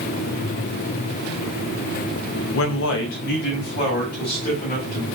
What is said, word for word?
When light, knead in flour till stiff enough to